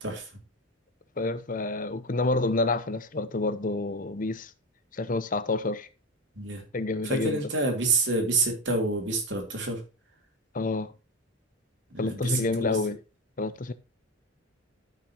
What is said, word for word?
تحفة. فاهم ف... وكنا برضه بنلعب في نفس الوقت برضه بيس في ألفين وتسعتاشر. يا. كانت جميلة فاكر انت جدا. بيس بيس ستة وبيس تلتاشر؟ اه، تلتاشر بيس ستة جميل بس. أوي. تلتاشر